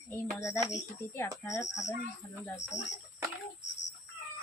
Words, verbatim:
এই মজাদার রেসিপিটি আপনারা খাবেন, ভালো লাগবে।